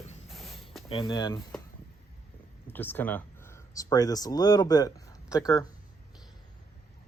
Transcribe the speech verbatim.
And then just kind of spray this a little bit thicker.